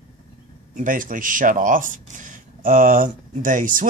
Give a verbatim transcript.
basically shut off. Uh, they switched